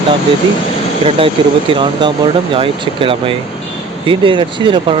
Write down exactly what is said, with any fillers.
இரண்டாம் தேதி இரண்டாயிரத்தி இருபத்தி நான்காம் வருடம் ஞாயிற்றுக்கிழமை. இன்றைய நட்சத்திர பலன்